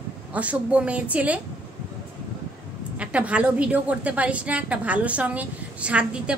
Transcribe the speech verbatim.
অসভ্য মেয়ে ছেলে, একটা ভালো ভিডিও করতে পারিস না, একটা ভালো সঙ্গে সাথ দিতে